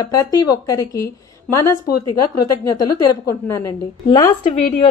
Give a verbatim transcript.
ప్రతి ఒక్కరికి మనస్ఫూర్తిగా కృతజ్ఞతలు తెలుపుకుంటున్నానండి. Last video